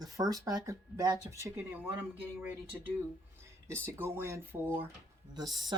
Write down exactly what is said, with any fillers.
the first batch of chicken, and what I'm getting ready to do is to go in for the second.